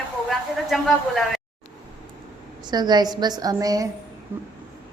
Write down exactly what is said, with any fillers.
Programme છે તો જમવા બોલાવે. સો ગાઈસ બસ અમે